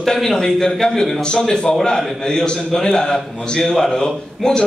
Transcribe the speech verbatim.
Términos de intercambio que no son desfavorables, medidos en toneladas, como decía Eduardo, muchos